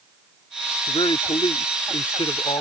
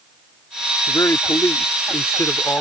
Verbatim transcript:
very police instead of all